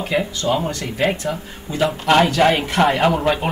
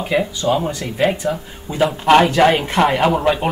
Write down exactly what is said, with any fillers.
Okay, so I'm going to say vector without I, j, and chi. I'm going to write only